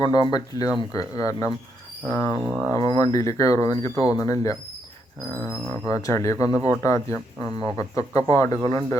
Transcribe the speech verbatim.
കൊണ്ടുപോകാൻ പറ്റില്ല നമുക്ക്, കാരണം അവൻ വണ്ടിയിൽ കയറുമെന്ന് എനിക്ക് തോന്നണില്ല. അപ്പോൾ ചളിയൊക്കെ ഒന്ന് പോട്ടെ ആദ്യം. മുഖത്തൊക്കെ പാടുകളുണ്ട്,